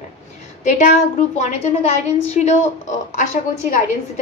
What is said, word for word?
তো এটা গ্রুপ ওয়ানের জন্য গাইডেন্স ছিল, আশা করছি গাইডেন্স দিতে